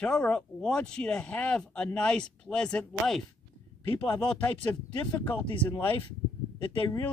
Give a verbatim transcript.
Torah wants you to have a nice, pleasant life. People have all types of difficulties in life that they really